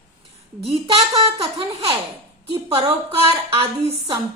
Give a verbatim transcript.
गीता का कथन है कि परोपकार आदि संपूर्ण